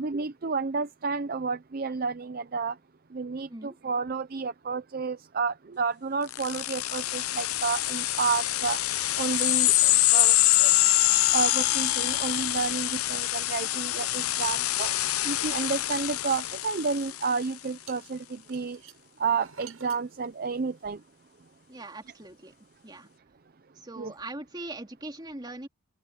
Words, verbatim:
we need to understand uh, what we are learning, and uh, we need to Mm. follow the approaches, uh, uh, do not follow the approaches like uh, in past, uh, only uh, uh, what we say, only learning the things and writing the exams. So you can understand the topic, and then uh, you can proceed with the uh, exams and anything. Yeah, absolutely. Yeah. So Yes. I would say education and learning